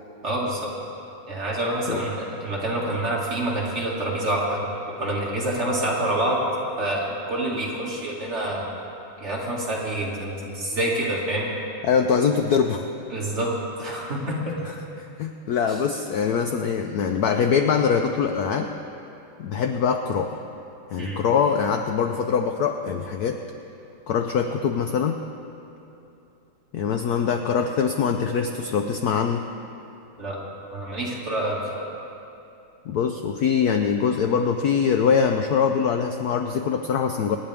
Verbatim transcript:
اه بالظبط. يعني عايز اقول لك مثلا المكان اللي كنا بنلعب فيه ما كان فيه غير ترابيزه واحده، وكنا بنحجزها خمس ساعات ورا بعض، فكل اللي يخش يقول لنا يا خمس ساعات ايه، انت انت- انت ازاي كده فاهم. ايوه انتوا عايزين تتضربوا. بالظبط. لا بص يعني مثلا ايه، يعني بقى غير بعيد بقى عن الرياضات والالعاب، بحب بقى القراءه. يعني مم. القراءه، يعني قعدت برضه فتره بقرا يعني حاجات. قرات شويه كتب مثلا. يعني مثلا ده قرات كتاب اسمه انتي خريستوس، لو تسمع عنه. لا أنا ماليش في القراءه أوي بصراحه. بص، وفي يعني جزء برضه في روايه مشهوره قوي بيقولوا عليها اسمها ارض زيكولا، بصراحه بس مجرد